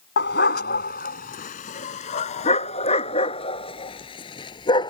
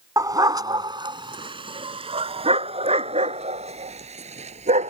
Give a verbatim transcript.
(no speech)